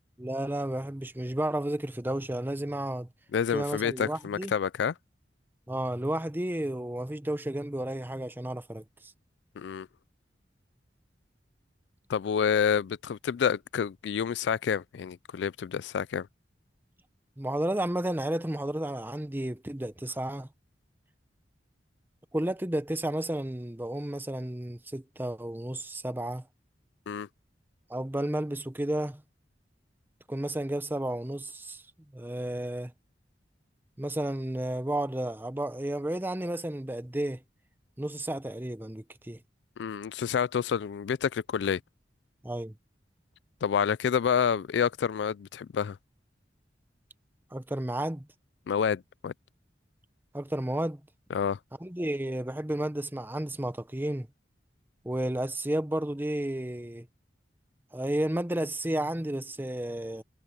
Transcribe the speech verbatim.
لا لا، ما بحبش، مش بعرف اذاكر في دوشة، لازم اقعد لازم كده في مثلا بيتك في لوحدي. مكتبك، ها؟ اه لوحدي، ومفيش دوشة جنبي ولا اي حاجة عشان اعرف اركز. مم. طب وبتبدأ يوم الساعة كام؟ يعني الكلية بتبدأ الساعة كام؟ المحاضرات عامة، عائلة المحاضرات عندي بتبدأ تسعة، كلها بتبدأ تسعة مثلا، بقوم مثلا ستة ونص سبعة، مم. عقبال ما البس وكده تكون مثلا جاب سبعة ونص. آه مثلا آه، بقعد أبع- هي بعيد عني مثلا بقد ايه، نص ساعة تقريبا بالكتير. مم. نص ساعة توصل من بيتك للكلية. أيوة. طب وعلى كده بقى ايه أكتر مواد بتحبها؟ أكتر ميعاد. مواد مواد. أكتر مواد اه. عندي، بحب المادة اسمها، عندي اسمها تقييم، والأساسيات برضو دي هي المادة الأساسية عندي، بس